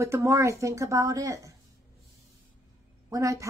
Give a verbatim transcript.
But the more I think about it, when I pass